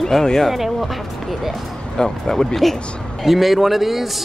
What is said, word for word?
Oh yeah. And then I won't have to do this. Oh, that would be nice. You made one of these?